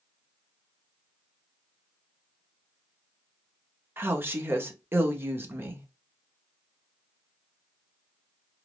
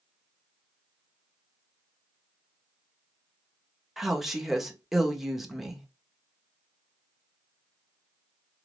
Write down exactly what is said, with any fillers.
How she has ill-used me.